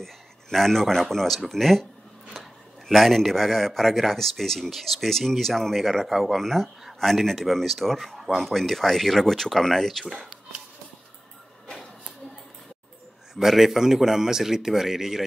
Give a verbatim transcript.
naannoo kana kun as dhufne line and paragraph spacing spacing isaa moo meeqa kaa'uu qabna andi natti bamistor one point five irra gochuu qabna jechuudha. Barreeffamni kun amma sirriitti bareedee jira.